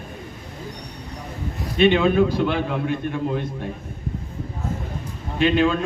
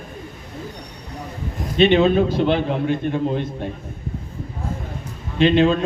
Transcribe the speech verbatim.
ही निवडणूक सुभाष भामरेची तर मुळीच नाही. ही निवडणूक